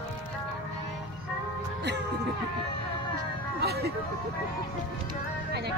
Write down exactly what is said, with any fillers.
Banyak